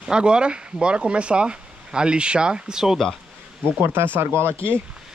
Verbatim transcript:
Agora, bora começar a lixar e soldar. Vou cortar essa argola aqui.